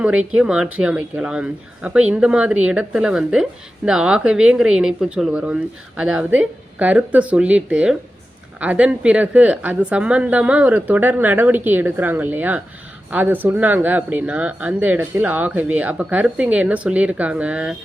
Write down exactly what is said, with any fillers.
முறைக்கே மாற்றி அமைக்கலாம். அப்போ இந்த மாதிரி இடத்துல வந்து இந்த ஆகவேங்கிற இணைப்பு சொல் வரும். அதாவது கருத்தை சொல்லிட்டு அதன் பிறகு அது சம்பந்தமாக ஒரு தொடர் நடவடிக்கை எடுக்கிறாங்க இல்லையா, அதை சொன்னாங்க அப்படின்னா அந்த இடத்தில் ஆகவே. அப்போ கருத்து இங்கே என்ன சொல்லியிருக்காங்க,